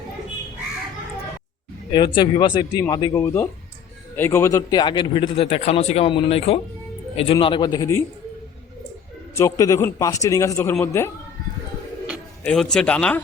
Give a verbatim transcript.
এই হচ্ছে ভিভাস একটি মাদি কবুতর। এই কবুতরটি আগের ভিডিওতে দেখানো ছিল আমার মনে রাখো, এই জন্য আরেকবার দেখে দিই। চোখটি দেখুন, পাঁচটি রিং আছে চোখের মধ্যে। এই হচ্ছে ডানা।